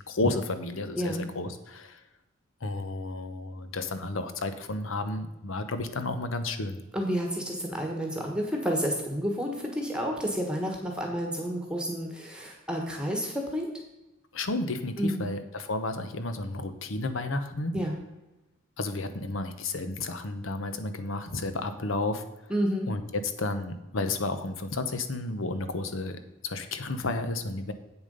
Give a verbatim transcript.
große Familie, also sehr, Ja. sehr groß. Und dass dann alle auch Zeit gefunden haben, war, glaube ich, dann auch mal ganz schön. Und wie hat sich das dann allgemein so angefühlt? War das erst ungewohnt für dich auch, dass ihr Weihnachten auf einmal in so 'nem großen, äh, Kreis verbringt? Schon, definitiv, Mhm. weil davor war's eigentlich immer so 'n Routine-Weihnachten. Ja. Also, wir hatten immer eigentlich dieselben Sachen damals immer gemacht, selber Ablauf. Mhm. Und jetzt dann weil es war auch am fünfundzwanzigsten, wo 'ne große zum Beispiel Kirchenfeier ist und die